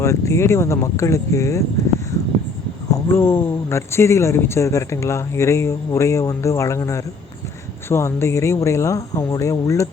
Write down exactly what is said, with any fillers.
அவர் தேடி வந்த மக்களுக்கு அவ்வளோ நற்செய்திகள் அறிவித்தார். கரெக்டுங்களா? இறை உரையை வந்து வழங்கினார். ஸோ அந்த இறை உரையெல்லாம் அவங்களுடைய உள்ள